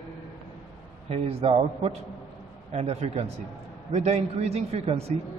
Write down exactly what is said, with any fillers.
Here is the output and the frequency. With the increasing frequency,